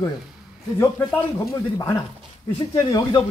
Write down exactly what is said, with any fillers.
거예요. 옆에 다른 건물들이 많아. 실제는 여기서부터